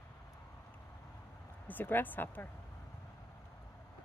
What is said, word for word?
He's a grasshopper.